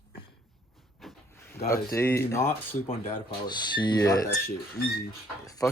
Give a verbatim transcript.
Guys, update. Do not sleep on data power. Shit. You got that shit easy. Fuck.